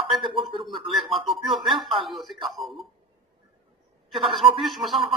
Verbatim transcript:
πέντε πόντους περίπου με πλέγμα, το οποίο δεν θα αλλοιωθεί καθόλου και θα χρησιμοποιήσουμε σαν